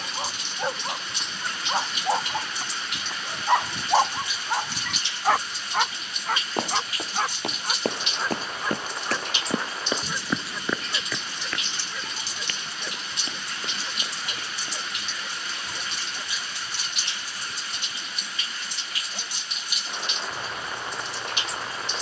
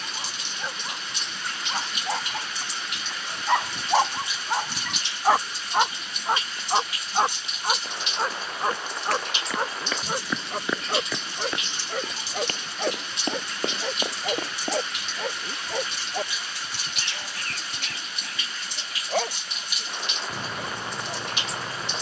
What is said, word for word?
(no speech)